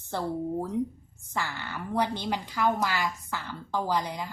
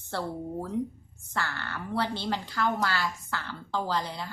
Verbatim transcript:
ศูนย์ สามงวดนี้มันเข้ามาสามตัวเลยนะคะ